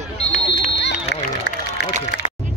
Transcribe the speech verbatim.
Oh, yeah. Okay.